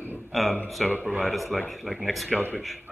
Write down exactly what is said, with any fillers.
Um, server providers like, like Nextcloud, which